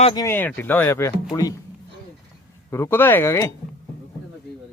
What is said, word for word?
ਆ ਕਿਵੇਂ ਢਿੱਲਾ ਹੋਇਆ ਪਿਆ ਪੁਲੀ ਰੁਕਦਾ ਹੈਗਾ ਕਿ